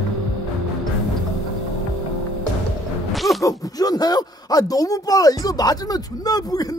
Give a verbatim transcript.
보셨나요? 아 너무 빨라. 이거 맞으면 존나 아프겠네.